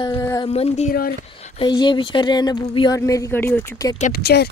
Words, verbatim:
मंदिर और ये भी चल रहे हैं। नबूबी और मेरी गाड़ी हो चुकी है कैप्चर।